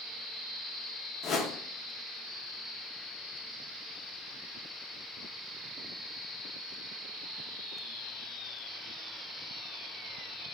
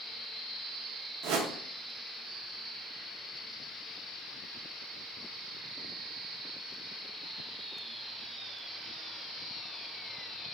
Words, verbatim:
(no speech)